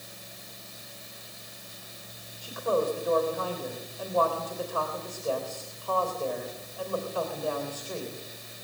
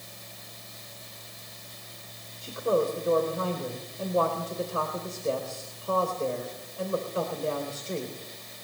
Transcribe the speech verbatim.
She closed the door behind her and, walking to the top of the steps, paused there and looked up and down the street.